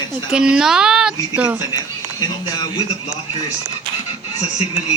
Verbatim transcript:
I cannot. And uh, with the blockers, sa signal